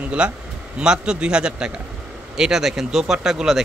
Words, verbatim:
গুলা মাত্র দুই হাজার টাকা। এটা দেখেন দোপাট্টাগুলো